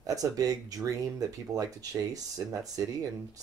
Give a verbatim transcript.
that's a big dream that people like to chase in that city, and